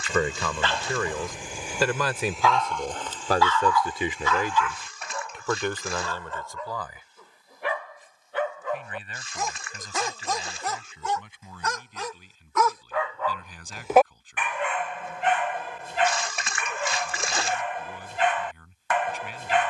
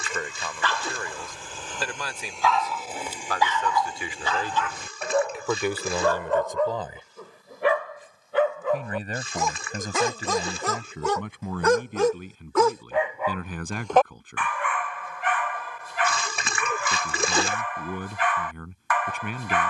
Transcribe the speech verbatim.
very common materials, that it might seem possible, by the substitution of agents, to produce an unlimited supply. Machinery, therefore, has affected manufacturers much more immediately and greatly than it has agriculture. Such as bone, wood, iron, which man gained